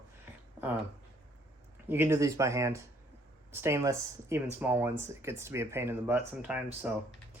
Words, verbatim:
Um, you can do these by hand. Stainless, even small ones, it gets to be a pain in the butt sometimes, so